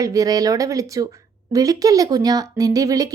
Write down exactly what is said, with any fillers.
വിറയലോടെ വിളിച്ചു. വിളിക്കല്ലേ കുഞ്ഞ, നിന്റെ വിളി